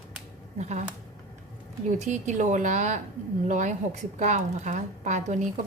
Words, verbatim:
นะคะอยู่ที่กิโลละหนึ่งร้อยหกสิบเก้านะคะปลาตัวนี้ก็